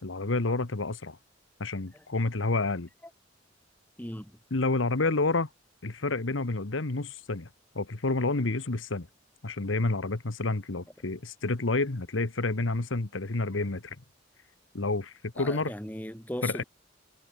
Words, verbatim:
العربية اللي ورا تبقى أسرع عشان قوة الهواء أقل. مم. لو العربية اللي ورا الفرق بينها وبين اللي قدام نص ثانية، أو في الفورمولا واحد بيقيسوا بالثانية، عشان دايما العربيات مثلا لو في ستريت لاين هتلاقي الفرق بينها مثلا تلاتين اربعين متر، لو في آه كورنر يعني فرق. تقصد